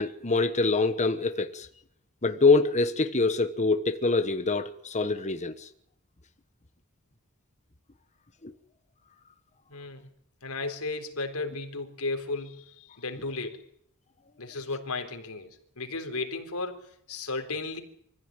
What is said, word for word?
monitor long term effects, but don't restrict yourself to technology without solid reasons. Hmm. And I say it's better be too careful than too late. This is what my thinking is. Because waiting for certainly